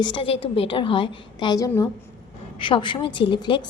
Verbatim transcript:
টেস্টটা যেহেতু বেটার হয় তাই জন্য সবসময় চিলি ফ্লেক্স